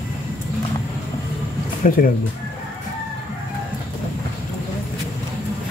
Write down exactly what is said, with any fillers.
Saan sinagbo?